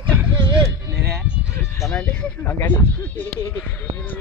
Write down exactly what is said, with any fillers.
Nenek, comment, comment.